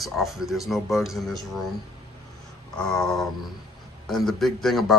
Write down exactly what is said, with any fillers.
off of it. There's no bugs in this room. Um, and the big thing about